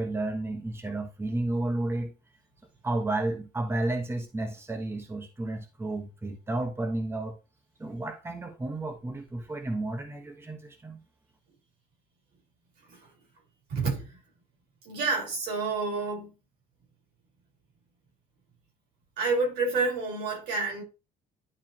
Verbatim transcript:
learning instead of feeling overloaded. So a, well, a balance is necessary so students grow without burning out. So, what kind of homework would you prefer in a modern education system? Yeah, so I would prefer homework and